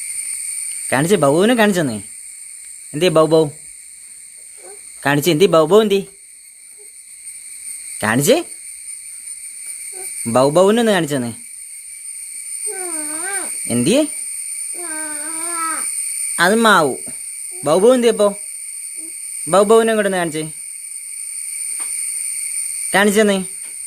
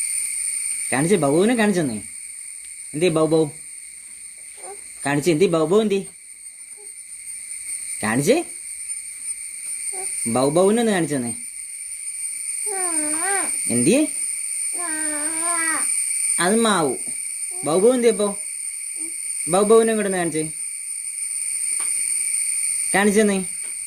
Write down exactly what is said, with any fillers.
കാണിച്ച് ബൗവിനെ കാണിച്ചെന്നേ. എന്തേ bow bow കാണിച്ച്. എന്തി ബൗ ബൗ എന്തി കാണിച്ച്. ബൗ ബൗവിനൊന്ന് കാണിച്ചെന്നേ. എന്തിയേ അത് മാവു. ബൗ ബൗ എന്തിയപ്പോ ബൗ ബൗവിനെ ഇങ്ങോട്ടൊന്ന് കാണിച്ചേ. കാണിച്ചെന്നേ.